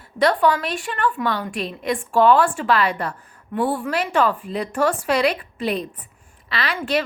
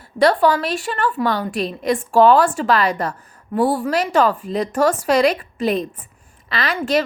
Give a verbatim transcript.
The formation of mountain is caused by the movement of lithospheric plates and give